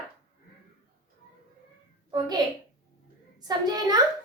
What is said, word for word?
Okay, समझे ना?